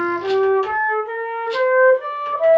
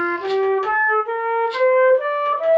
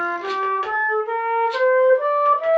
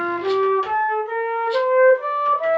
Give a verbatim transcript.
(no speech)